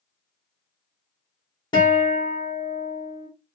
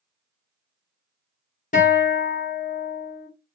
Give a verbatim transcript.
(no speech)